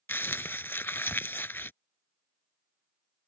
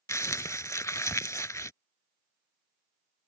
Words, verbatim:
(no speech)